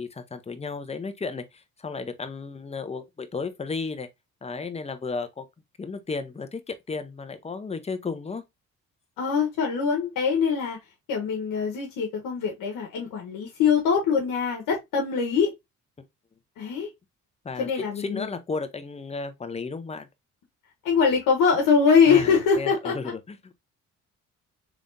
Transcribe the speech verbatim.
thì sàn sàn tuổi nhau, dễ nói chuyện này, xong lại được ăn, ơ, uống buổi tối free này. Đấy, nên là vừa có kiếm được tiền, vừa tiết kiệm tiền mà lại có người chơi cùng, đúng không? Ờ, chuẩn luôn. Đấy, nên là, kiểu, mình, ờ, duy trì cái công việc đấy và anh quản lý siêu tốt luôn nha, rất tâm lý. Ừm, Đấy, cho và nên suýt là suýt nữa mình là cua được anh, a, quản lý, đúng không bạn? anh quản lý có vợ rồi. À, thế à? Ừ.